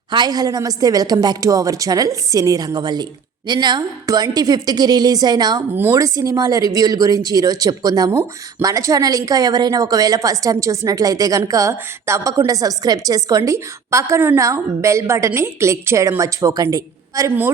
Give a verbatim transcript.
Hi hello నమస్తే, welcome back to our channel సినీ రంగవల్లి. నిన్న twenty ఫిఫ్త్కి release అయిన మూడు సినిమాల రివ్యూల గురించి ఈరోజు చెప్పుకుందాము. మన ఛానల్ ఇంకా ఎవరైనా ఒకవేళ ఫస్ట్ టైం చూసినట్లయితే కనుక తప్పకుండా సబ్స్క్రైబ్ చేసుకోండి, పక్కనున్న బెల్ బటన్ని క్లిక్ చేయడం మర్చిపోకండి. మరి మూడు